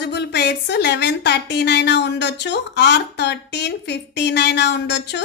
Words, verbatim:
Possible pairs eleven thirteen అయినా ఉండొచ్చు are thirteen fifteen అయినా ఉండొచ్చు.